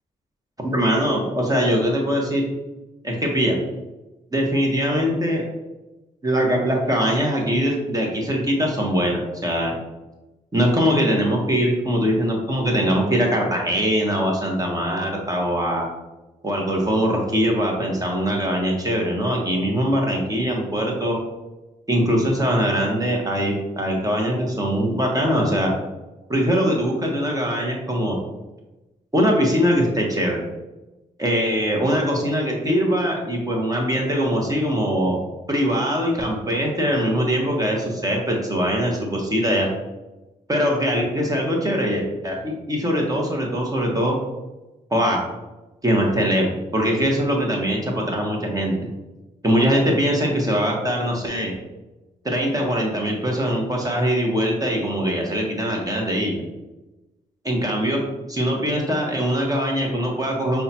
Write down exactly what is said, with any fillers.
Hermano, o sea, yo qué te puedo decir, es que pilla, definitivamente la ca- las cabañas aquí de, de aquí cerquita son buenas, o sea, no es como que tenemos que ir, como tú dices, no es como que tengamos que ir a Cartagena o a Santa Marta o a o al Golfo de Morrosquillo para pensar en una cabaña chévere, ¿no? Aquí mismo en Barranquilla, en Puerto, incluso en Sabana Grande hay, hay cabañas que son bacanas, o sea, porque es que lo que tú buscas de una cabaña es como una piscina que esté chévere, eh, una cocina que sirva y pues un ambiente como así, como privado y campestre al mismo tiempo que hay su césped, su vaina, su cosita ya, pero que, al- que sea algo chévere ya, y, y sobre todo, sobre todo, sobre todo, ¡guau! Que no esté lejos, porque es que eso es lo que también echa para atrás a mucha gente, que mucha gente piensa en que se va a gastar, no sé, treinta cuarenta mil pesos en un pasaje ida y vuelta y como que ya se le quitan las ganas de ir. En cambio, si uno piensa en una cabaña que uno pueda coger un